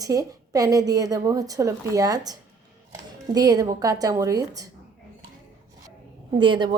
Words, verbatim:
প্যানে দিয়ে দেবো হচ্ছে হলো পেঁয়াজ, দিয়ে দেবো কাঁচামরিচ, দিয়ে দেবো